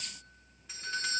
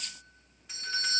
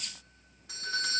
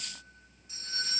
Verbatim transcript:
(no speech)